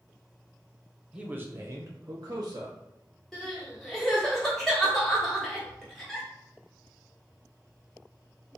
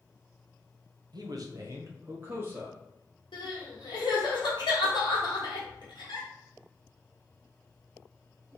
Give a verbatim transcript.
He was named Hokosa.